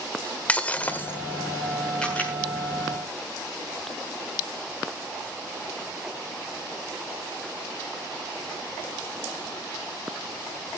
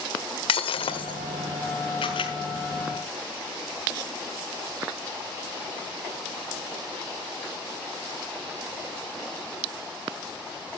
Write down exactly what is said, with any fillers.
(no speech)